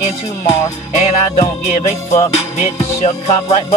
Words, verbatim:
tomorrow, and I don't give a fuck, bitch, she'll come right back.